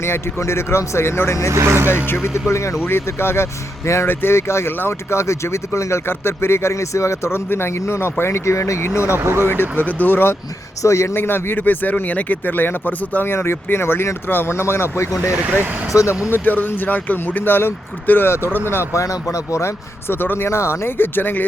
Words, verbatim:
பணியாற்றிக் கொண்டிருக்கிறோம். சார் என்னோட நினைத்துக் கொள்ளுங்கள், ஜெபித்துக் கொள்ளுங்கள். ஊழியத்துக்காக, என்னுடைய தேவைக்காக, எல்லாவற்றுக்காக ஜெபித்துக் கொள்ளுங்கள். கர்த்தர் பெரிய காரியங்களை செய்வாங்க. தொடர்ந்து நான் இன்னும் நான் பயணிக்க வேண்டும், இன்னும் நான் போக வேண்டியது வெகு தூரம். ஸோ என்னைக்கு நான் வீடு போய் சேருவேன்னு எனக்கே தெரியல. ஏன்னா பரிசுத்தாவியை நான் எப்படி என்னை வழி நடத்துகிறோம் வண்ணமாக நான் போய்கொண்டே இருக்கிறேன். ஸோ இந்த முந்நூற்றி அறுபத்தஞ்சு நாட்கள் முடிந்தாலும் தொடர்ந்து நான் பயணம் பண்ண போகிறேன். ஸோ தொடர்ந்து ஏன்னா அநேக ஜனங்கள்